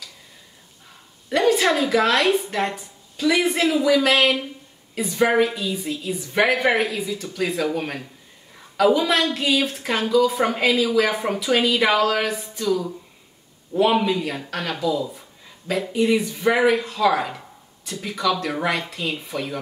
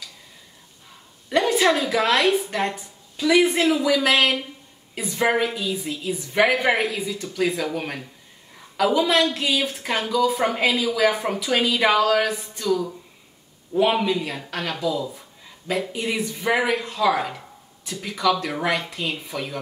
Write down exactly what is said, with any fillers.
Let me tell you guys that pleasing women is very easy. It's very, very easy to please a woman. A woman gift can go from anywhere from twenty dollars to one million and above. But it is very hard to pick up the right thing for your